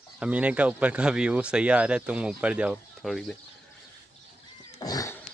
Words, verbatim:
अमीने का ऊपर का व्यू सही आ रहा है, तुम ऊपर जाओ थोड़ी देर।